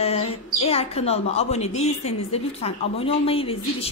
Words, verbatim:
Eğer kanalıma abone değilseniz de lütfen abone olmayı ve zil